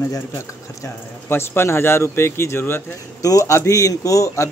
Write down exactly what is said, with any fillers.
हजार रुपया खर्चा आया। पचपन हजार रुपये की ज़रूरत है। तो अभी इनको